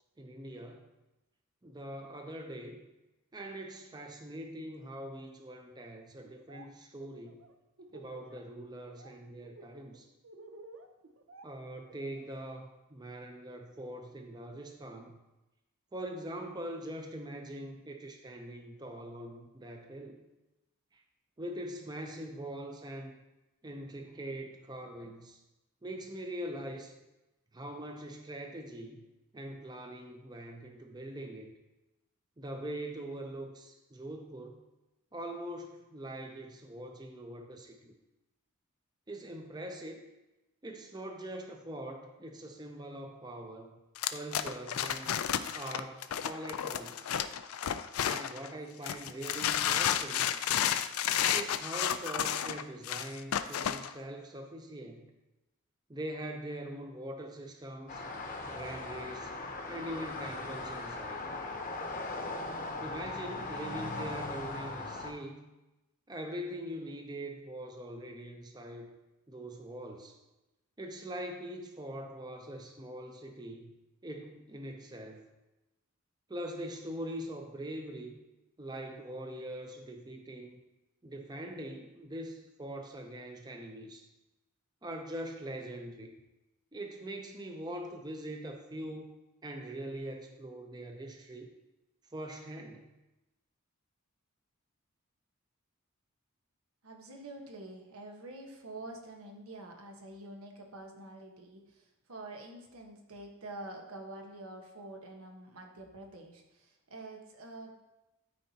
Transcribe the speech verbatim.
in India the other day, and it's fascinating how each one tells a different story about the rulers and their times. Uh, take the Marangarh forts in Rajasthan. For example, just imagine it standing tall on that hill with its massive walls and intricate carvings. Makes me realize how much strategy and planning went into building it. The way it overlooks Jodhpur, almost like it's watching over the city, is impressive. It's not just a fort, it's a symbol of power, culture, and art all at once. And what I find really interesting is how forts were designed to be self sufficient. They had their own water systems, railways, and even temples inside. Imagine living there holding a seat. Everything you needed was already inside those walls. It's like each fort was a small city it, in itself. Plus the stories of bravery, like warriors defeating, defending these forts against enemies, are just legendary. It makes me want to visit a few and really explore their history firsthand. Absolutely. Every forest in India has a unique personality. For instance, take the Gwalior Fort in um, Madhya Pradesh. It's a